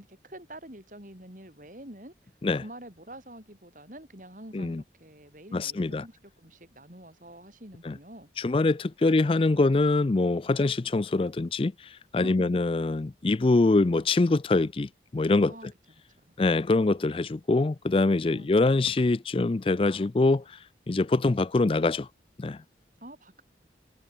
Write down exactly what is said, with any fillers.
이렇게 큰 다른 일정이 있는 일 외에는 네. 주말에 몰아서 하기보다는 그냥 항상 음. 이렇게 매일매일 맞습니다. 쪼끔씩 쪼끔씩 나누어서 네. 하시는군요. 주말에 특별히 하는 거는 뭐 화장실 청소라든지 아니면은 이불 뭐 침구 털기 뭐 이런 아 것들. 그쵸, 그쵸. 예 그런 것들 해 주고 그다음에 이제 어. 열한 시쯤 돼 가지고 이제 보통 밖으로 나가죠. 네. 아 밖